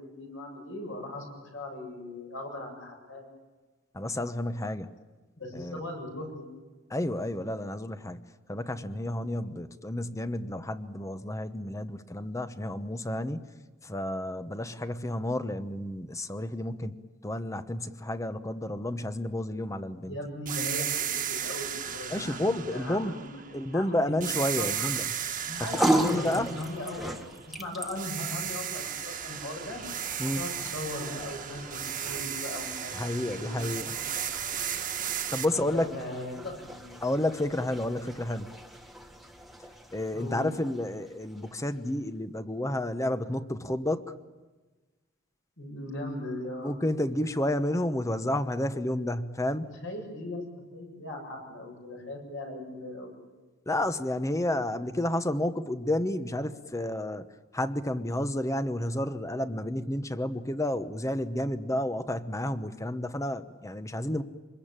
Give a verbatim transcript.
العنوان دي واروح اصبغ شعري اخضر عند حلاق. انا بس عايز افهمك حاجه. بس لسه آه، برضه بتروح. ايوه ايوه، لا لا، انا عايز اقول لك حاجه. خلي بالك عشان هي هانيه بتتقمص جامد لو حد بوظ لها عيد الميلاد والكلام ده، عشان هي قموصه يعني. فبلاش حاجه فيها نار، لان الصواريخ دي ممكن تولع تمسك في حاجه لا قدر الله. مش عايزين نبوظ اليوم على يا البنت. ابني ده هي بتتقفل اول اسبوع ماشي، بومب البومب. البومب امان شويه، البومب. بس اسمع مني بقى. اسمع بقى، انا هاني اصلا كانت اصلا الحوار ده مم. بتقعد تصور بقى وتنزل في الستوري بقى حقيقه، دي حقيقه. طب بص اقول لك يعني. اقول لك فكره حلوه اقول لك فكره حلوه إيه، انت قول. عارف ال- البوكسات دي اللي يبقى جواها لعبه بتنط بتخضك؟ جامدة دي اه. ممكن انت تجيب شويه منهم وتوزعهم هدايا في اليوم ده، فاهم؟ خايف دي يا اسطى، خايف ليه على الحفلة أو كده، خايف ليه على عيد الميلاد أو كده. لا، اصل يعني هي قبل كده حصل موقف قدامي، مش عارف آه، حد كان بيهزر يعني، والهزار قلب ما بين اتنين شباب وكده، وزعلت جامد بقى وقطعت معاهم والكلام ده. فانا يعني مش عايزين